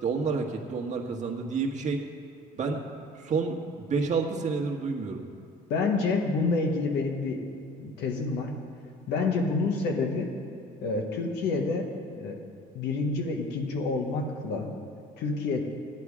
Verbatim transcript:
onlar hak etti, onlar kazandı diye bir şey ben son beş altı senedir duymuyorum. Bence bununla ilgili benim bir tezim var. Bence bunun sebebi e, Türkiye'de e, birinci ve ikinci olmakla Türkiye